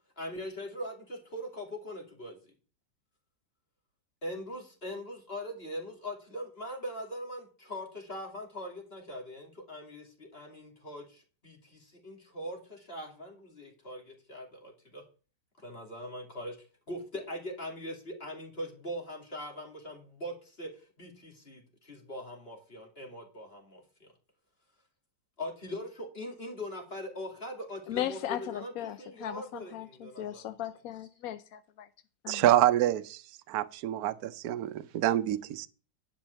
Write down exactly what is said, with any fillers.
امیرعلی شریفی راحت میتونست تو رو کاپو کنه تو بازی. امروز امروز آره دیگه امروز آتیلا من به نظر من چهار تا شهروند تارگت نکرده، یعنی تو امیر اسپی، امین تاج، بی تی سی این چهار تا شهروند روز یک تارگت کرده آتیلا. به نظر من کارش گفته اگه امیر اسپی، امین تاج با هم شهروند باشن، باکس بی تی سی چیز با هم مافیان، اماد با هم مافیان. آتیلا رو شو این این دو نفر آخر به آتیلا مرسی اتلا ببخشید حواسم پرت شد زیاد صحبت کردی. مرسی اتلا بچه‌ها. چالش افشین مقدسیان میدم بی تی سی.